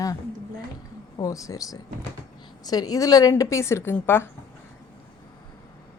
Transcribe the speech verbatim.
ஆ ஓ சரி சரி சரி இதில் ரெண்டு பீஸ் இருக்குங்கப்பா.